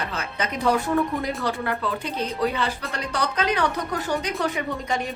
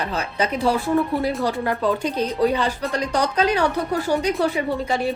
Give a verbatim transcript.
হয়। তাকে ধর্ষণ ও খুনের ঘটনার পর থেকেই ওই হাসপাতালে তৎকালীন অধ্যক্ষ সন্দীপ ঘোষের ভূমিকা নিয়ে